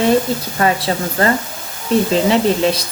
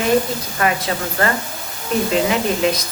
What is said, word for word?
Ve iki parçamıza birbirine birleştirdik.